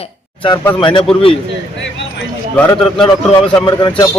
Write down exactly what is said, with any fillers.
चार पाच महिन्यापूर्वी भारतरत्न डॉक्टर बाबासाहेब आंबेडकरांच्या